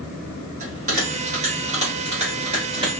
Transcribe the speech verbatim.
(no speech)